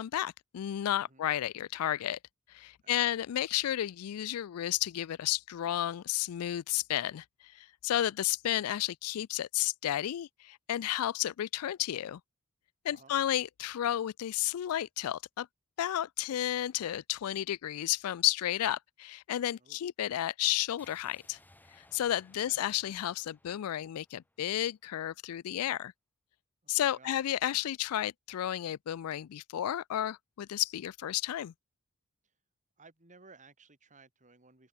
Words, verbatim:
back, not Mhm. right at your target. I see. And make sure to use your wrist to give it a strong, smooth spin so that the spin actually keeps it steady and helps it return to you. And Uh-huh. finally, throw with a slight tilt, about ten to twenty degrees from straight up, and then Oh, keep it at shoulder height so that this okay. actually helps the boomerang make a big curve through the air. Okay, So, got it. have you actually tried throwing a boomerang before, or would this be your first time? I've never actually tried throwing one before.